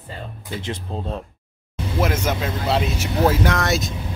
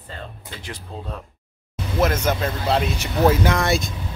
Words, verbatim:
So they just pulled up. What is up, everybody? It's your boy Nige.